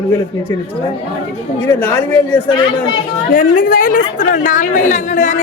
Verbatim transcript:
నాలుగు వేలు చేస్తాను ఎందుకు వేలు ఇస్తున్నాడు నాలుగు వేలు అన్నాడు కానీ